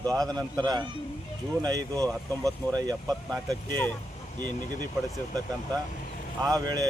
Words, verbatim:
ಅದಾದ ನಂತರ ಜೂನ್ ಐದು ಹತ್ತೊಂಬತ್ತು ನೂರ ಎಪ್ಪತ್ನಾಲ್ಕಕ್ಕೆ ಈ ನಿಗದಿಪಡಿಸಿರ್ತಕ್ಕಂಥ ಆ ವೇಳೆ